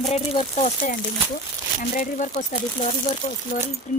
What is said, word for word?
Embroidery వర్క్తో వస్తాయండి. మీకు ఎంబ్రాయిడరీ వర్క్ వస్తుంది, ఫ్లోరల్ వర్క్ ఫ్లోరల్ ప్రింట్